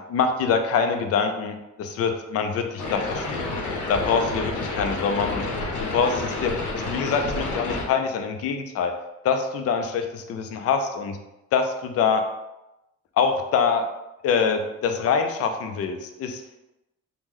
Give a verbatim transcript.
Mach dir da keine Gedanken, das wird man wird dich da verstehen. Da brauchst du dir wirklich keine Sorgen machen. Du brauchst es dir wie gesagt, es muss dir auch nicht peinlich sein. Im Gegenteil, dass du da 'n schlechtes Gewissen hast und dass du da auch da, äh, das reinschaffen willst, ist